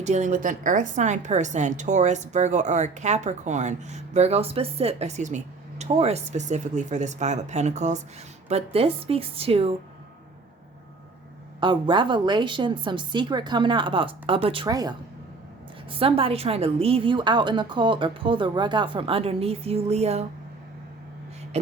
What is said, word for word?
dealing with an earth sign person, Taurus, Virgo, or Capricorn. Virgo specific, excuse me, Taurus specifically for this Five of Pentacles. But this speaks to a revelation, some secret coming out about a betrayal. Somebody trying to leave you out in the cold or pull the rug out from underneath you, Leo.